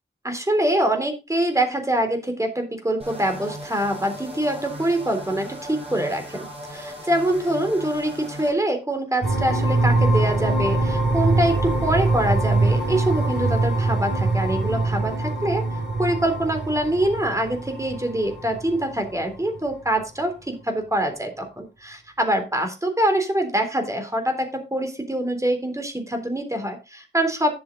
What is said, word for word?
আসলে অনেকেই দেখা যায় আগে থেকে একটা বিকল্প ব্যবস্থা বা দ্বিতীয় একটা পরিকল্পনা এটা ঠিক করে রাখেন। যেমন ধরুন জরুরি কিছু এলে কোন কাজটা আসলে কাকে দেয়া যাবে, কোনটা একটু পরে করা যাবে, এসবও কিন্তু তাদের ভাবা থাকে। আর এগুলো ভাবা থাকলে পরিকল্পনাগুলা নিয়ে না আগে থেকেই যদি একটা চিন্তা থাকে আরকি, তো কাজটাও ঠিকভাবে করা যায় তখন। আবার বাস্তবে অনেক সময় দেখা যায় হঠাৎ একটা পরিস্থিতি অনুযায়ী কিন্তু সিদ্ধান্ত নিতে হয়। কারণ সব